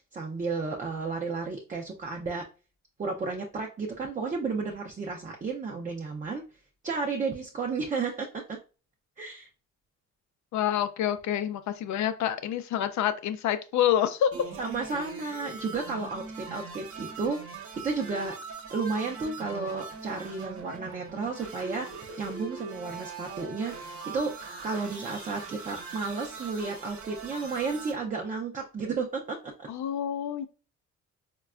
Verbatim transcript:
Sambil, eee, lari-lari kayak suka ada pura-pura nge-track gitu kan, pokoknya bener-bener harus dirasain. Nah, udah nyaman, cari deh diskonnya. Wah, oke oke. Makasih banyak, Kak. Ini sangat-sangat insightful loh. Sama-sama. Juga kalau outfit-outfit gitu, itu juga lumayan tuh kalau cari yang warna netral supaya nyambung sama warna sepatunya. Itu kalau di saat-saat kita males ngelihat outfit-nya lumayan sih agak ngangkat gitu. Oh.